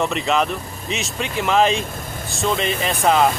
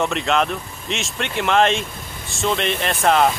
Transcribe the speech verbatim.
Obrigado. E explique mais sobre essa